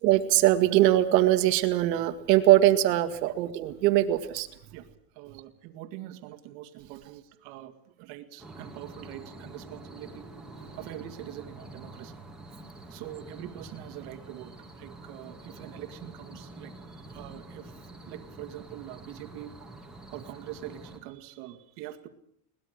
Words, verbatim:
Let's uh, begin our conversation on uh, importance of uh, voting. You may go first. Yeah, uh, voting is one of the most important uh, rights and powerful rights and responsibility of every citizen in our democracy. So every person has a right to vote. Like uh, if an election comes, like uh, if, like for example, uh, B J P or Congress election comes, uh, we have to